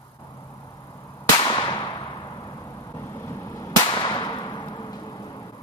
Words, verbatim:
(no speech)